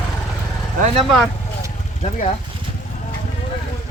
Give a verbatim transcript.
number যাবি গা